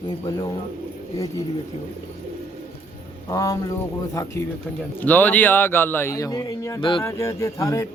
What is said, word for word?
ਇਹ ਵੱਲੋਂ ਇਹ ਚੀਜ਼ ਵੇਖਿਓ ਆਮ ਲੋਕ ਵਿਸਾਖੀ ਵੇਖਣ ਜਾਂਦੇ। ਲਓ ਜੀ ਆਹ ਗੱਲ ਆਈ ਜੀ ਹੁਣ। ਇੰਨੀਆਂ ਤਾਰਾਂ 'ਚ ਜੇ ਸਾਰੇ